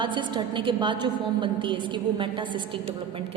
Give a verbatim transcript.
से हटने के बाद जो फॉर्म बनती है इसकी वो मेटासिस्टिक डेवलपमेंट